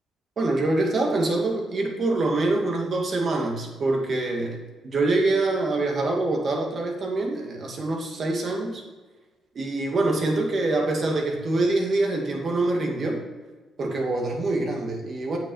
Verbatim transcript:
Bueno, yo, yo estaba pensando ir por lo menos unas dos semanas, porque yo llegué a, a viajar a Bogotá la otra vez también, eh, hace unos seis años, y bueno, siento que a pesar de que estuve diez días, el tiempo no me rindió, porque Bogotá es muy grande, y bueno.